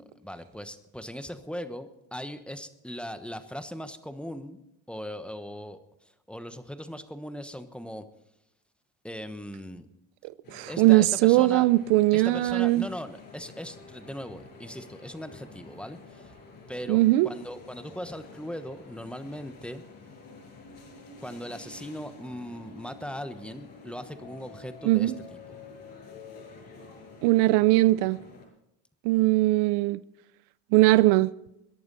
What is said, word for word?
Vale, pues, pues en ese juego hay, es la, la frase más común o, o, o los objetos más comunes son como... Eh, esta, Una esta soga, persona, un puñal... Esta persona, no, no, es, es, de nuevo, insisto, es un adjetivo, ¿vale? Pero uh-huh. cuando, cuando tú juegas al Cluedo, normalmente, cuando el asesino mmm, mata a alguien, lo hace con un objeto uh-huh. de este tipo. Una herramienta. Un, un arma.